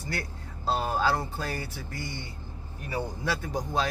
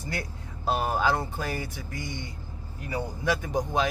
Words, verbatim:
Uh, I don't claim to be, you know, nothing but who I am.